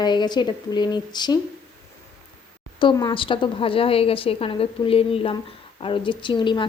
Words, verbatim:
হয়ে গেছে, এটা তুলে নিচ্ছি। তো মাছটা তো ভাজা হয়ে গেছে, এখানে তো তুলে নিলাম। আর ওই যে চিংড়ি মাছ